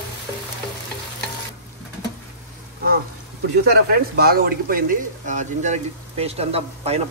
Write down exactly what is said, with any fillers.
ఇప్పుడు చూసారా ఫ్రెండ్స్, బాగా ఉడికిపోయింది. జింజర్ పేస్ట్ అంతా పైన